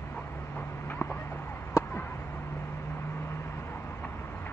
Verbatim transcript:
(no speech)